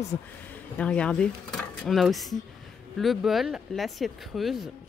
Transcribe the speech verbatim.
Et regardez, on a aussi le bol, l'assiette creuse